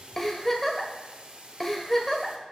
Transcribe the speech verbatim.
(no speech)